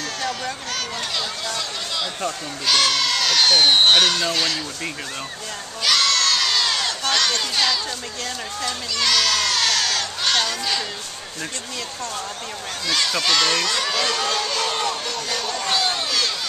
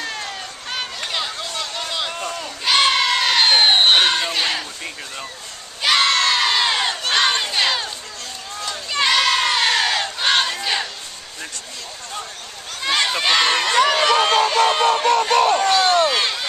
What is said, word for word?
I talked to him today. I told him. I didn't know when you would be here though. Next, next couple of days.